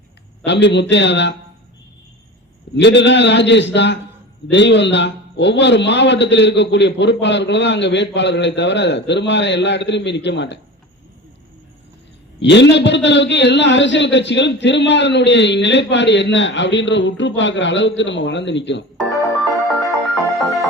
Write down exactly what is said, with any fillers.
தம்பி முத்தையா தான், இங்கிட்டுதான் ராஜேஷ் தான், தெய்வம் தான். ஒவ்வொரு மாவட்டத்தில் இருக்கக்கூடிய பொறுப்பாளர்கள் தான் அங்க வேட்பாளர்களை தவிர திருமாறன் எல்லா இடத்துலயும் போய் நிக்க மாட்டேன். என்னை பொறுத்தளவுக்கு எல்லா அரசியல் கட்சிகளும் திருமாறனுடைய நிலைப்பாடு என்ன அப்படின்ற உற்று பார்க்கிற அளவுக்கு நம்ம வளர்ந்து நிக்கணும்.